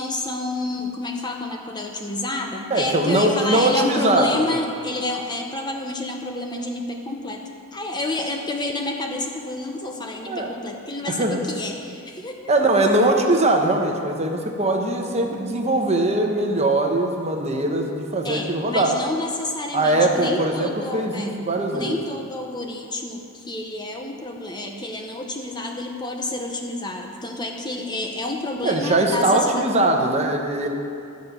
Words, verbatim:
são, como é que fala quando a cor é otimizada? É, é, eu não, ia falar, não ele otimizada. É um problema, ele é, é, provavelmente ele é um problema de N P completo. Aí eu ia, é porque veio na minha cabeça que eu não vou falar N P é. completo, porque ele não vai saber o que é. É, não, é não otimizado, realmente, mas aí você pode sempre desenvolver melhores maneiras de fazer é, aquilo rodar. Mas não necessariamente. A Apple, por exemplo, todo, fez isso é, várias vezes. Nem todo algoritmo que ele é um problema, é, que ele é não otimizado, ele pode ser otimizado. Tanto é que é, é um problema. Ele já está otimizado, né? Ele,